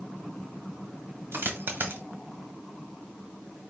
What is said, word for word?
(no speech)